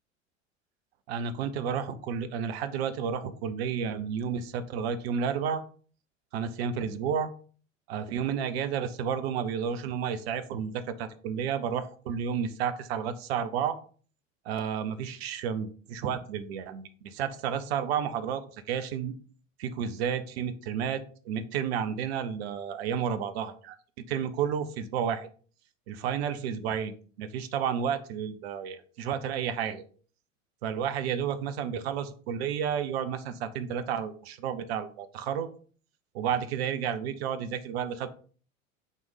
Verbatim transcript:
انا كنت بروح الكل انا لحد دلوقتي بروح الكليه من يوم السبت لغايه يوم الاربعاء، خمس ايام في الاسبوع. آه، في يوم من اجازه بس برضو ما بيقدروش ان هم يسعفوا المذاكره بتاعت الكليه، بروح كل يوم من الساعه تسعة لغايه الساعه أربعة. آه مفيش مفيش وقت لل- يعني من الساعه تسعة لغايه الساعه أربعة محاضرات، سكاشن، في كويزات، في ميد ترمات. الميد ترم عندنا ال- ايام ورا بعضها، يعني في الترم كله في اسبوع واحد، الفاينل في اسبوعين. مفيش طبعا وقت لل... يعني مفيش وقت لاي حاجه. فالواحد يا دوبك مثلا بيخلص الكليه، يقعد مثلا ساعتين ثلاثه على المشروع بتاع التخرج، وبعد كده يرجع البيت يقعد يذاكر بقى اللي خد